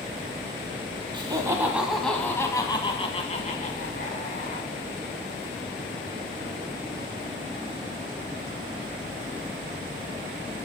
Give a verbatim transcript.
(no speech)